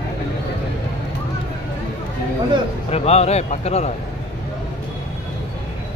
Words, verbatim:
అరే బావ రే పక్కన రా